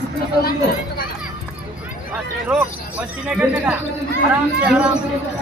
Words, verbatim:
रोक, मस्ती नहीं करने का, आराम से आराम से।